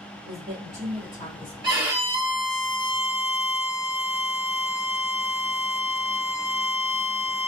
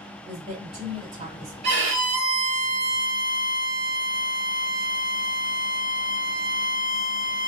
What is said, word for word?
was bitten too many times.